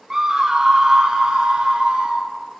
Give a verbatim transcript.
(no speech)